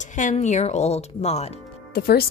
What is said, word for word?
ten-year-old mod. The first